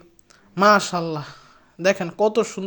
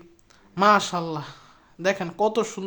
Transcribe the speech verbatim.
মাশাআল্লাহ, দেখেন কত সুন্দর